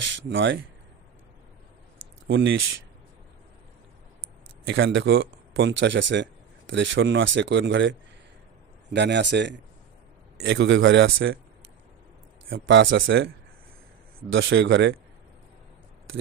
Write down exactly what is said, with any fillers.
নয় উনিশ, এখানে দেখো পঞ্চাশ আছে, তাহলে শূন্য আছে কোন ঘরে? ডানে আছে, এককের ঘরে আছে, পাঁচ আছে দশকের ঘরে,